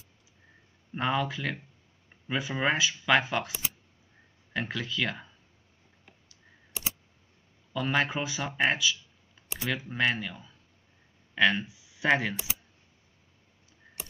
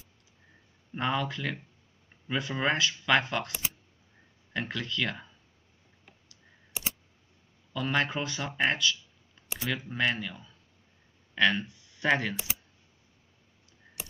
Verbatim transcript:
Now click refresh Firefox and click here. On Microsoft Edge, click Menu and Settings.